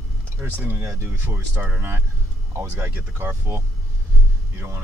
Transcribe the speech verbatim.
First thing we gotta do before we start our night, always gotta get the car full. You don't want